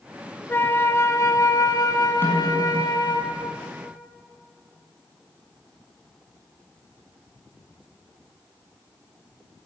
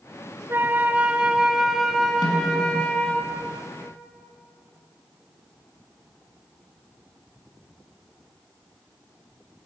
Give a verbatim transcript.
(no speech)